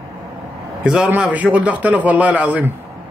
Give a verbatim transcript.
هزار ما في شغل، ده اختلف والله العظيم.